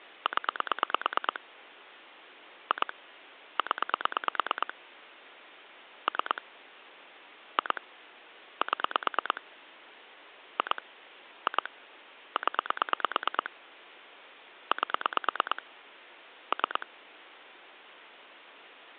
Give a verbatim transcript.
(no speech)